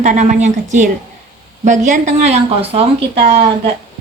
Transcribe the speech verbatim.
tanaman yang kecil. Bagian tengah yang kosong kita